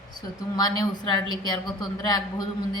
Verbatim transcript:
so ತುಂಬಾ ಉಸಿರಾಡ್ಲಿಕ್ಕೆ ಯಾರಿಗೋ ತೊಂದರೆ ಆಗಬಹುದು ಮುಂದೆ